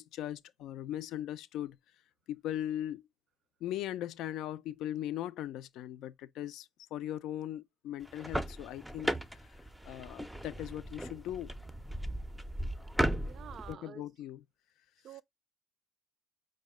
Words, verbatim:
judged or misunderstood. People may understand or people may not understand, but it is for your own mental health. So I think uh, that is what you should do. Yeah, What uh, about you? so